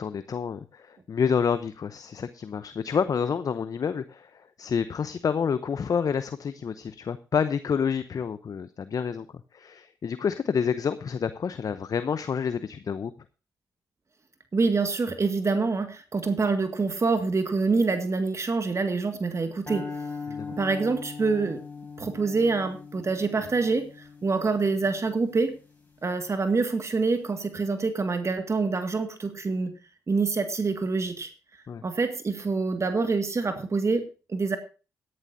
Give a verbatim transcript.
en étant, heu, mieux dans leur vie, quoi. C'est ça qui marche. Mais tu vois, par exemple, dans mon immeuble, c'est principalement le confort et la santé qui motivent, tu vois? Pas l'écologie pure, donc heu, tu as bien raison, quoi. Et du coup, est-ce que tu as des exemples où cette approche, elle a vraiment changé les habitudes d'un groupe? Oui, bien sûr, évidemment, hein. Quand on parle de confort ou d'économie, la dynamique change et là, les gens se mettent à écouter. Évidemment. Par exemple, tu peux proposer un potager partagé ou encore des achats groupés. Heu, ça va mieux fonctionner quand c'est présenté comme un gain de temps ou d'argent plutôt qu'une une initiative écologique. Ouais. En fait, il faut d'abord réussir à proposer des